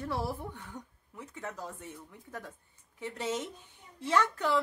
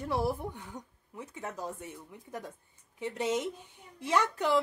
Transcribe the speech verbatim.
De novo, muito cuidadosa eu, muito cuidadosa. Quebrei. E a câmera